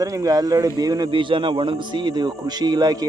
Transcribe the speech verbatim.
ನಿಮ್ಗೆ ಆಲ್ರೆಡಿ ಬೇವಿನ ಬೀಜನ ಒಣಗಿಸಿ ಇದು ಕೃಷಿ ಇಲಾಖೆ